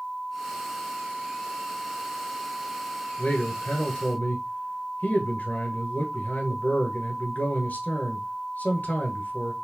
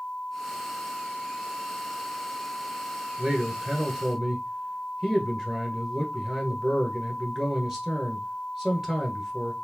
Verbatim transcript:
Later, Pennell told me he had been trying to look behind the berg and had been going astern some time before